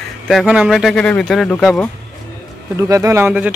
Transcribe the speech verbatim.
তো এখন আমরা এটাকে এর ভিতরে ঢুকাবো। তো ঢুকাতে হলে আমাদের